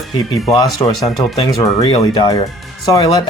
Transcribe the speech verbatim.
P P Blast or Sentinel things were really dire, so I let